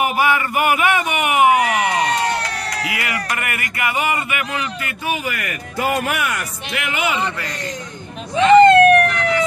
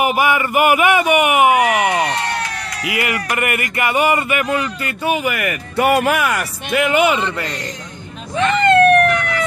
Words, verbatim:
Bardonado y el predicador de multitudes, Tomás del Orbe.